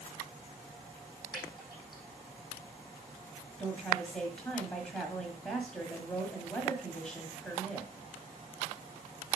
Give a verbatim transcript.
Don't try to save time by traveling faster than road and weather conditions permit.